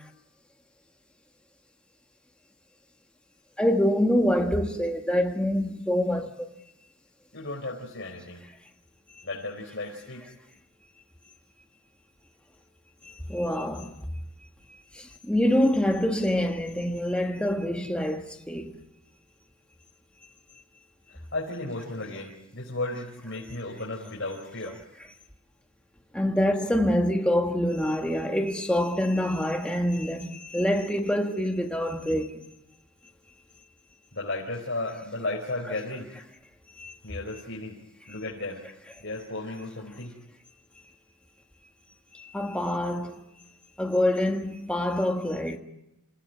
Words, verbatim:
I don't know what to say. That means so much to me. You don't have to say anything. Let the wish light speak. Wow. You don't have to say anything. Let the wish light speak. I feel emotional again. This world is make me open up without fear. And that's the magic of Lunaria. It softens the heart and let, let people feel without breaking. The lighters are the lights are gathering near the ceiling. Look at them. They are forming on something. A path, a golden path of light.